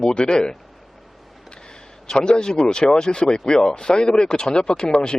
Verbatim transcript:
모드를 전자식으로 제어하실 수가 있고요. 사이드 브레이크 전자 파킹 방식